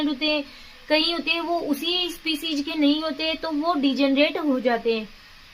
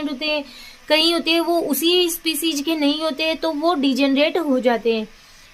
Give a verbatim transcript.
होते हैं, कई होते हैं वो उसी स्पीसीज के नहीं होते तो वो डिजेनरेट हो जाते हैं।